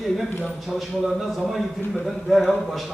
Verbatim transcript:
Eylem planı çalışmalarına zaman yitirilmeden derhal başlandı.